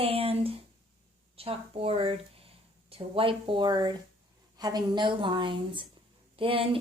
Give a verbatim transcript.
sand, chalkboard to whiteboard, having no lines. Then